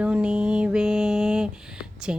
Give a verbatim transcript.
నీవే